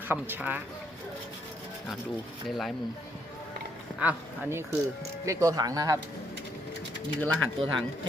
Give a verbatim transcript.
คำช้าดูในหลายมุมอ้าวอันนี้คือเลขตัวถังนะครับนี่คือรหัสตัวถัง